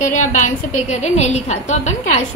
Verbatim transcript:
bank से पे कर रहे, नहीं लिखा तो अपन कैश